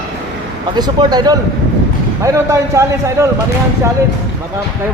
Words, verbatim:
Pakisupport, idol. Mayroon tayong challenge, idol. Manihan challenge. Baka kayo